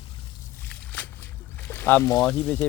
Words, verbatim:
ปลาหมอที่ไม่ใช่